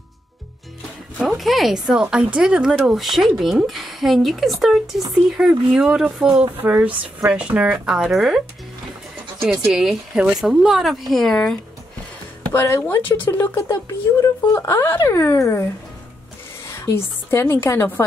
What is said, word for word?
Okay, so I did a little shaving and you can start to see her beautiful first freshener adder. So you can see it was a lot of hair, but I want you to look at the beautiful adder. She's standing kind of funny.